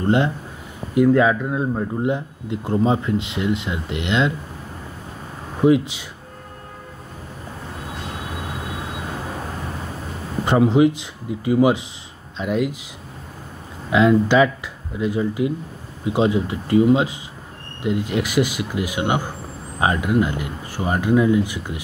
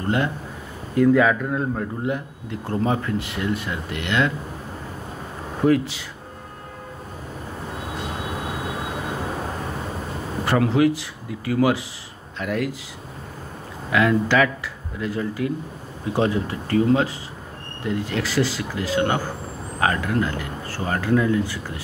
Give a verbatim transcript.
In the adrenal medulla, the chromaffin cells are there, which from which the tumors arise, and that result in, because of the tumors, there is excess secretion of adrenaline. So adrenaline secretion